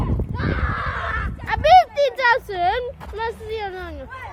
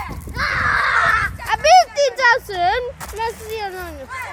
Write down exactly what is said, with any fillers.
Abi, तीन चार sen. Nasıl yanıyor?